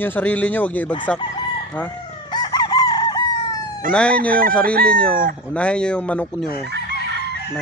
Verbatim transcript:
Yung sarili nyo, huwag nyo ibagsak. Ha? Unahin nyo yung sarili nyo. Unahin nyo yung manok nyo.